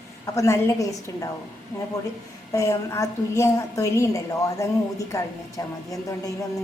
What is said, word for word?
അപ്പോൾ നല്ല ടേസ്റ്റ് ഉണ്ടാവും. അങ്ങനെ പൊടി ആ തുല്യ തൊലി ഉണ്ടല്ലോ അതങ്ങ് ഊതി കളഞ്ഞ് വെച്ചാൽ മതി. എന്തുകൊണ്ടെങ്കിലും ഒന്ന്